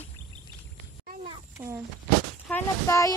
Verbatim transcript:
Ayan. Hanap tayo